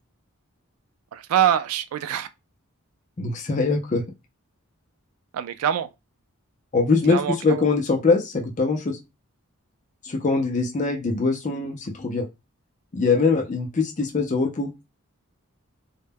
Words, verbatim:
Oh la vache! Ah oui d'accord. Donc c'est rien, quoi. Ah mais clairement. En plus, même Clairement, si tu vas clairement. commander sur place, ça coûte pas grand chose. Si tu veux commander des snacks, des boissons, c'est trop bien. Il y a même une petite espace de repos.